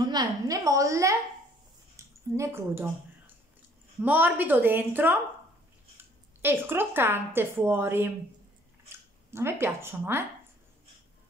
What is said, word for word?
non è né molle né crudo, morbido dentro e croccante fuori. A me piacciono, eh